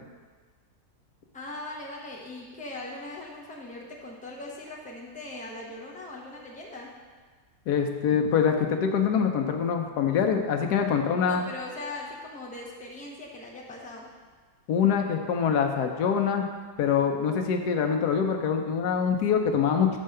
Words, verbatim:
Ah, vale, vale. ¿Y qué? ¿Alguna vez algún familiar te contó algo así referente a la Llorona o alguna leyenda? Este, pues las que te estoy contando me lo contaron unos familiares, así que me contó No, una, pero o sea, así como de experiencia que le haya pasado. una que es como la Sayona, pero no sé si es que realmente lo vio porque era un, era un tío que tomaba mucho.